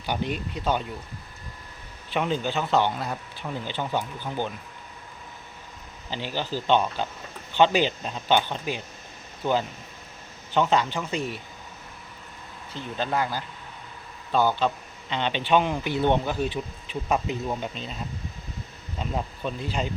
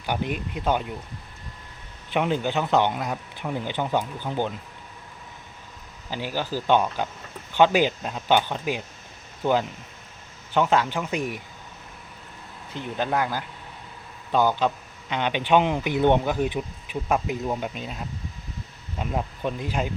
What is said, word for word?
ตอนนี้ที่ต่ออยู่ช่องหนึ่งกับช่องสองนะครับช่องหนึ่งกับช่องสองอยู่ข้างบนอันนี้ก็คือต่อกับคอร์สเบสนะครับต่อคอร์สเบสส่วนช่องสามช่องสี่ที่อยู่ด้านล่างนะต่อกับอ่าเป็นช่องปีรวมก็คือชุดชุดปรับปีรวมแบบนี้นะครับสำหรับคนที่ใช้